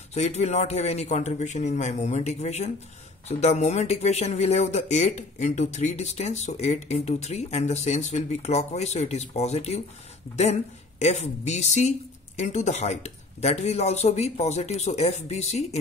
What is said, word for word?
So it will not have any contribution in my moment equation. So the moment equation will have the eight into three distance, so eight into three, and the sense will be clockwise, so it is positive. Then F B C into the height, that will also be positive, so F B C